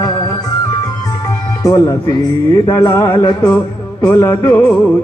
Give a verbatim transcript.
తులసీ దళాలతో తొలదో